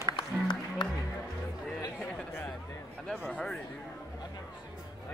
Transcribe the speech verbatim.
I never heard it, dude.